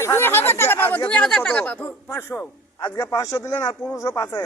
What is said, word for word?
দুই হাজার টাকা পাবো দুই হাজার টাকা পাবো পাঁচশো আজকে পাঁচশো দিলেন আর পনেরোশো পাঁচ